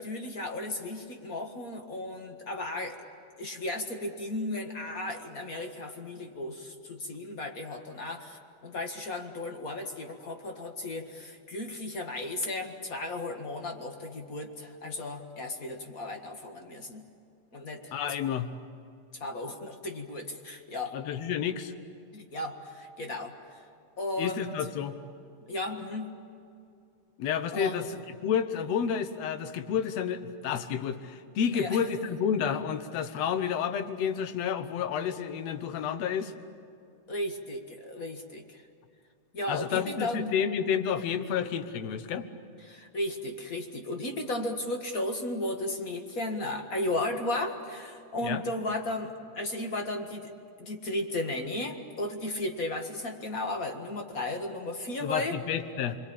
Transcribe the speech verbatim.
natürlich auch alles richtig machen und aber auch schwerste Bedingungen auch in Amerika eine Familie groß zu ziehen, weil die hat dann auch, und weil sie schon einen tollen Arbeitsgeber gehabt hat, hat sie glücklicherweise zweieinhalb Monate nach der Geburt also erst wieder zum Arbeiten anfangen müssen. Und nicht Ah, immer. zwei Wochen nach der Geburt. Ja, Ah, das ist ja nichts. ja, genau. Ist es das Und so? ja, mhm. Ja, was weißt du, das Geburt, ein Wunder ist, äh, das Geburt ist eine, das Geburt, die ja, Geburt ist ein Wunder und dass Frauen wieder arbeiten gehen so schnell, obwohl alles in ihnen durcheinander ist. richtig, richtig. Ja, Also und ich das bin ist das dann System, in dem du auf jeden Fall ein Kind kriegen willst, gell? Richtig, richtig. Und ich bin dann dazu gestoßen, wo das Mädchen äh, ein Jahr alt war. Und Ja. da war dann, also ich war dann die, die dritte Nanny oder die vierte, ich weiß es nicht genau, aber Nummer drei oder Nummer vier Du war warst die ich. Beste.